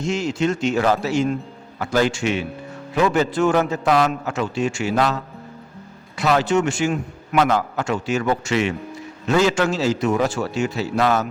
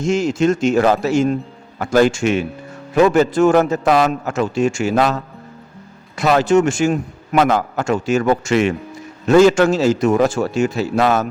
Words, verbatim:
hi ithil ti rata in atlai thin robet chu ran te tan atauti thina thlai chu mihring mana atautir bok thim lei atangin ei tur a chuatir theina